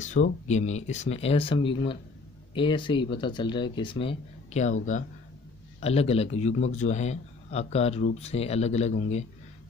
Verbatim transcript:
Isogamy. इसमें असम युग्मक, ए से ही पता चल रहा है कि इसमें क्या होगा, अलग अलग युग्मक जो हैं आकार रूप से अलग अलग होंगे।